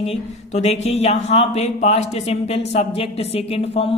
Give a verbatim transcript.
तो देखिए यहाँ पे past simple subject second form